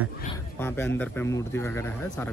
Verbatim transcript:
वहाँ पे अंदर पे मूर्ति वगैरह है सारा।